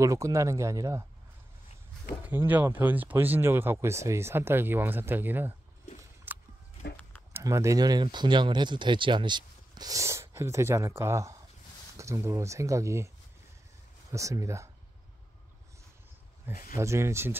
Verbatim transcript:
이걸로 끝나는 게 아니라 굉장한 변, 번신력을 갖고 있어요. 이 산딸기, 왕산딸기는 아마 내년에는 분양을 해도 되지 않으 해도 되지 않을까, 그 정도로 생각이 그렇습니다. 네, 나중에는 진짜